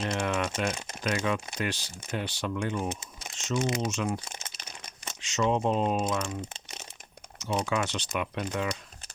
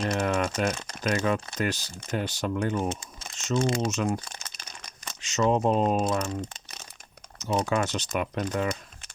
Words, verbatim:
Yeah, they, they got this, there's some little shoes and shovel and all kinds of stuff in there.